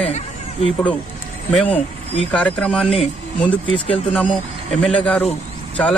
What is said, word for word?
ఇప్పుడు మేము ఈ కార్యక్రమాన్ని ముందుకు తీసుకెళ్తున్నాము. ఎమ్మెల్యే గారు చాలా